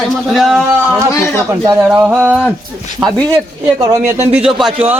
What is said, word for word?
આ બીજો એક એક કરો મેં તમે બીજો પાછો